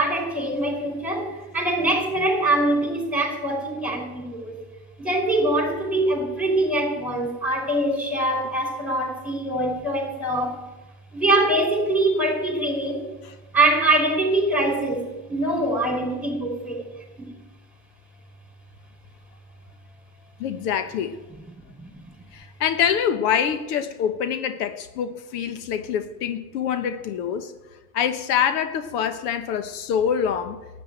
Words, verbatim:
and change my future. And the next minute I'm eating snacks watching cat videos. Gen Z wants to be everything at once: artist, chef, astronaut, C E O, influencer. We are basically multi dreaming and identity crisis. No identity buffet. Exactly. And tell me why just opening a textbook feels like lifting two hundred kilos. I stared at the first line for so long